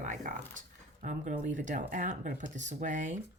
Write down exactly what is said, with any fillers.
I got. I'm going to leave Adele out. I'm going to put this away.